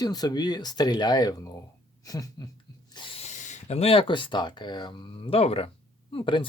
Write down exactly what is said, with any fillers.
він собі стріляє в ногу. Ну, якось так. Добре. В принципі,